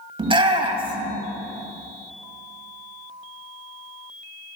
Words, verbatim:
Ass!